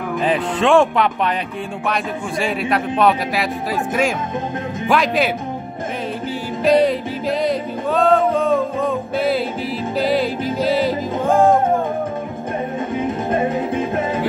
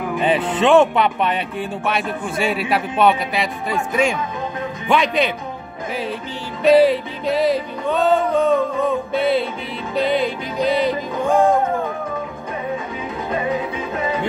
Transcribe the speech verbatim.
É show, papai, aqui no bairro do Cruzeiro, Itapipoca, terra dos três cremes. Vai, baby! Baby, baby, baby, oh, oh, oh, baby, baby, baby, oh, oh.